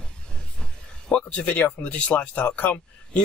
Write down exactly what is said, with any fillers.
Welcome to a video from the digital lifestyle dot com.